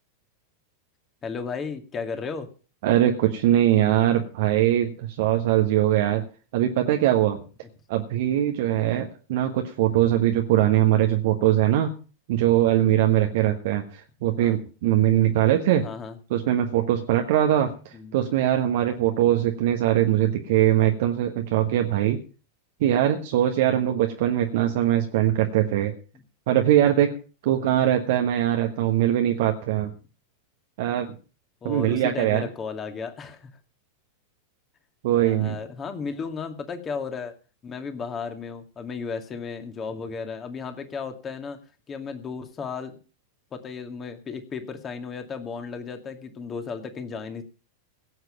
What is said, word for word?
Hello भाई, क्या कर रहे हो? अरे कुछ नहीं यार भाई, सौ साल जियोगे यार। अभी पता है क्या हुआ? अभी जो है ना, कुछ फोटोज, अभी जो पुराने हमारे जो फोटोज है ना, जो अलमीरा में रखे रहते हैं, वो भी हाँ मम्मी ने निकाले थे। हाँ हाँ। तो उसमें मैं फोटोज पलट रहा था। हम्म। तो उसमें यार हमारे फोटोज इतने सारे मुझे दिखे, मैं एकदम से चौंक गया भाई कि यार सोच यार, हम लोग बचपन में इतना समय स्पेंड करते थे। और अभी यार देख, तू कहाँ रहता है, मैं यहाँ रहता हूँ, मिल भी नहीं पाते हैं। यार कभी और मिल लिया उसी कर टाइम मेरा यार। कॉल आ गया। कोई नहीं। यार हाँ, मिलूंगा। पता क्या हो रहा है, मैं भी बाहर में हूँ। अब मैं यूएसए में जॉब वगैरह है। अब यहाँ पे क्या होता है ना, कि अब मैं दो साल, पता ही है, मैं एक पेपर साइन हो जाता है, बॉन्ड लग जाता है कि तुम दो साल तक कहीं जा ही नहीं